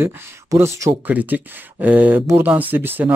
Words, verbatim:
Burası çok kritik. Buradan size bir senaryo